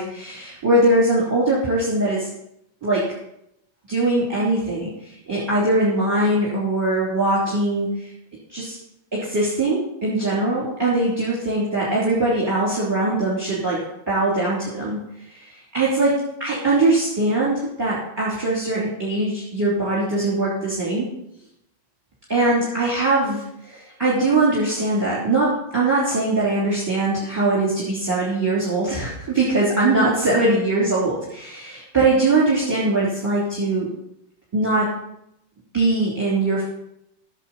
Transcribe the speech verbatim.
where there is an older person that is like doing anything, either in line or walking, just existing in general, and they do think that everybody else around them should like bow down to them. And it's like, I understand that after a certain age, your body doesn't work the same. And I have, I do understand that. Not, I'm not saying that I understand how it is to be seventy years old, because I'm not seventy years old. But I do understand what it's like to not be in your